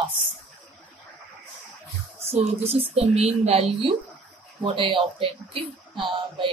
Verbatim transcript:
pass. So this is the main value what I obtained, okay, uh, by